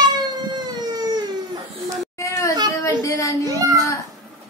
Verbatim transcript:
birthday रानी मम्मा